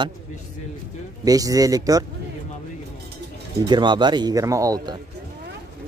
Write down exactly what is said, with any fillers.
besh yuz ellik to'rt yigirma bir yigirma olti.